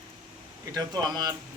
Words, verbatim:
এটা তো আমার